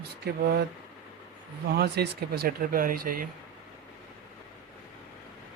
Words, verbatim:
उसके बाद वहाँ से इस कैपेसिटर पे आनी चाहिए।